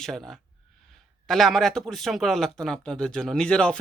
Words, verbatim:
বিষয় না, তাহলে আমার এত পরিশ্রম করা লাগতো না আপনাদের জন্য। নিজের অফিস